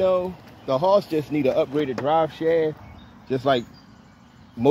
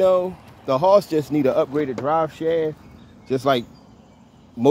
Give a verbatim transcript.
know, the horse just need an upgraded drive shaft, just like